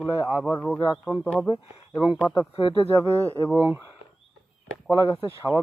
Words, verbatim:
চুলায় আবার রোগে আক্রান্ত হবে এবং পাতা ফেটে যাবে এবং কলা গাছের স্বাভাবিক